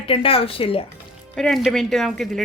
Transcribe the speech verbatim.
ഇട്ടേണ്ട ആവശ്യമില്ല. ഒരു രണ്ട് മിനിറ്റ് നമുക്ക് ഇതിൽ